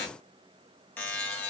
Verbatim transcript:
(no speech)